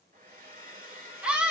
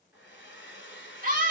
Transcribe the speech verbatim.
(no speech)